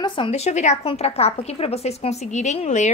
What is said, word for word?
noção. Deixa eu virar a contracapa aqui pra vocês conseguirem ler.